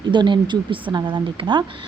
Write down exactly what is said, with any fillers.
ఇదో నేను చూపిస్తున్నా కదండి ఇక్కడ